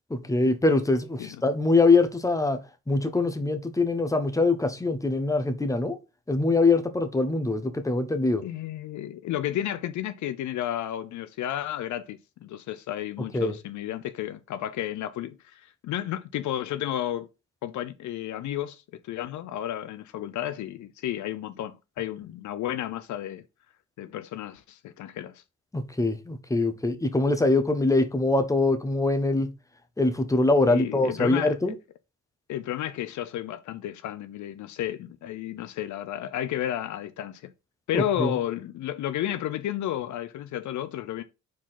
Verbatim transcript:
Ok, pero ustedes uy, están muy abiertos a mucho conocimiento, tienen, o sea, mucha educación tienen en Argentina, ¿no? Es muy abierta para todo el mundo, es lo que tengo entendido. Eh, lo que tiene Argentina es que tiene la universidad gratis, entonces hay Ok, muchos inmigrantes que capaz que en la... puli- No, no, tipo, yo tengo compañ- eh, amigos estudiando ahora en facultades y sí, hay un montón, hay una buena masa de, de personas extranjeras. ok, ok, ok. ¿Y cómo les ha ido con Milei? ¿Cómo va todo? ¿Cómo ven el, el futuro laboral y Y todo? el ¿Se ha problema, abierto? eh, el problema es que yo soy bastante fan de Milei, no sé, ahí no sé, la verdad, hay que ver a, a distancia. Ok, Pero lo, lo que viene prometiendo, a diferencia de todos los otros, lo viene.